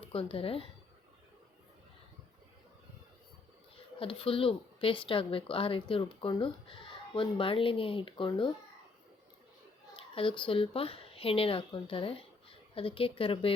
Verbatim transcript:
ಇಟ್ಕೊತಾರೆ. ಅದು full paste ಆಗಬೇಕು. ಆ ರೀತಿ ರುಬ್ಕೊಂಡು ಒಂದು ಬಾಣಲೆಗೆ ಇಟ್ಕೊಂಡು ಅದಕ್ಕೆ ಸ್ವಲ್ಪ ಎಣ್ಣೆನ ಹಾಕ್ಕೊತಾರೆ. ಅದಕ್ಕೆ ಕರಿಬೇವು